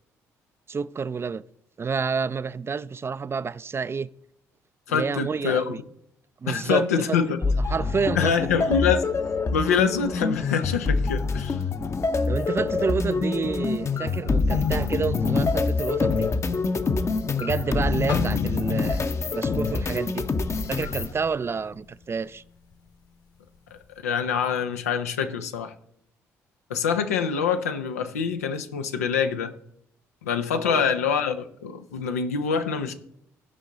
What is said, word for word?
سكر ولبن. انا ما بحبهاش بصراحه بقى، بحسها ايه، اللي هي فتت. ميه قوي. بالظبط، فتت فتت. حرفيا فتت ايوه، في القطط. ناس، ما في ناس ما تحبهاش عشان كده. طب انت فتت القطط دي فاكر كلتها كده وانت صغير؟ فتت القطط دي بجد بقى، اللي هي بتاعت البسكوت والحاجات دي، فاكر كلتها ولا ما كلتهاش؟ يعني ع- مش عارف، مش فاكر الصراحة. بس انا فاكر ان اللي هو كان بيبقى فيه، كان اسمه سيبيلاك ده. ده الفترة اه. اللي هو كنا بنجيبه واحنا مش